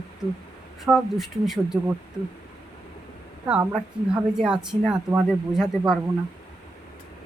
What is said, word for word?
সব দুষ্টুমি সহ্য করত। তা আমরা কীভাবে যে আছি না তোমাদের বোঝাতে পারবো না।